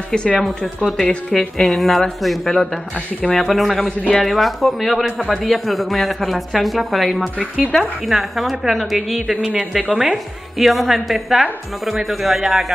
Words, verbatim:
que se vea mucho escote, es que eh, nada, estoy en pelota. Así que me voy a poner una camisetilla debajo. Me voy a poner zapatillas, pero creo que me voy a dejar las chanclas para ir más fresquita. Y nada, estamos esperando que G termine de comer y vamos a empezar. No prometo que vaya a acabar